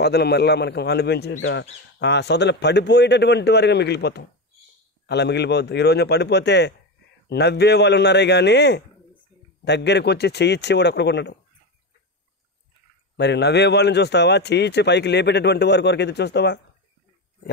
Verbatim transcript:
శోధన మరలా మనకు అనుభవించే ఆ శోధన పడిపోయేటటువంటి వారిగా మిగిలిపోతాం. అలా మిగిలిపోవద్దు. ఈరోజు పడిపోతే నవ్వే వాళ్ళు ఉన్నారే కానీ దగ్గరికి వచ్చి చేయిచ్చే వాడు అక్కడ ఉండడం. మరి నవ్వే వాళ్ళని చూస్తావా? చేయిచ్చి పైకి లేపేటటువంటి వారి కొరకు ఎదురు చూస్తావా?